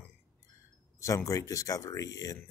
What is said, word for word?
some great discovery in